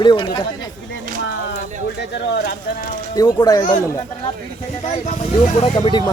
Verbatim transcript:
ಇವು ಕೂಡ ಇವು ಕೂಡ ಕಮಿಟಿಗೆ